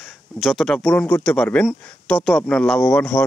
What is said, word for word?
যতটা পূরণ করতে পারবেন তত আপনার লাভবান হওয়ার